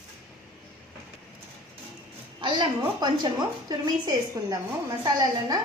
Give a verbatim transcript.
అల్లము కొంచెము తురిమేసి వేసుకుందాము. మసాలాలన